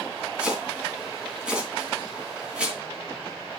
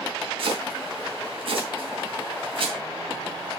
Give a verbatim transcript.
(no speech)